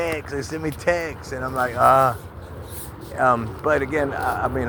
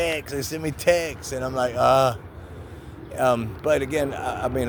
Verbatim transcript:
They send me texts, and I'm like, ah. Uh, um, but again, I, I mean,